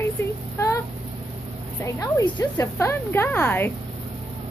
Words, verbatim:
Crazy, huh? Saying, oh, he's just a fun guy.